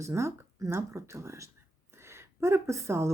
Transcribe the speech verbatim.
знак на протилежний. Переписали